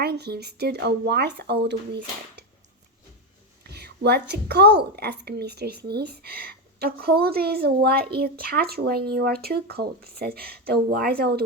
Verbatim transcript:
Behind him stood a wise old wizard. "What's a cold?" asked Mister Sneeze. "A cold is what you catch when you are too cold," said the wise old